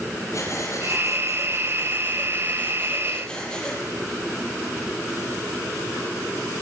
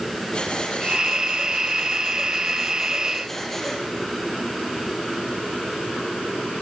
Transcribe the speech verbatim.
(no speech)